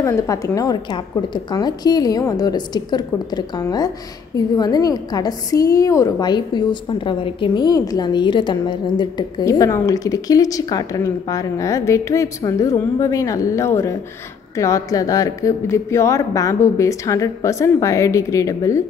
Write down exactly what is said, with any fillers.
வந்து பார்த்திங்கன்னா ஒரு கேப் கொடுத்துருக்காங்க, கீழேயும் வந்து ஒரு ஸ்டிக்கர் கொடுத்துருக்காங்க. இது வந்து நீங்கள் கடைசி ஒரு வைப் யூஸ் பண்ணுற வரைக்குமே இதில் அந்த ஈரத்தன்மை இருந்துகிட்ருக்கு. இப்போ நான் உங்களுக்கு இதை கிழிச்சு காட்டுறேன், நீங்கள் பாருங்கள். வெட் வைப்ஸ் வந்து ரொம்பவே நல்ல ஒரு கிளாத்தில் தான் இருக்குது. இது pure bamboo paste, hundred percent biodegradable.